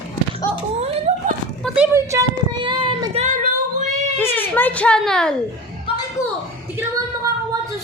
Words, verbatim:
Oo, ano ba? Patay mo yung channel na yan. Nag-ano ako eh. This is my channel. Bakit ko? Di ka naman makaka